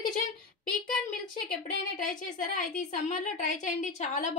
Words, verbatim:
Kitchen pecan milk shake ఎప్పుడైనా try చేశారా? అయితే ఈ సమ్మర్ లో ట్రై చేయండి, చాలా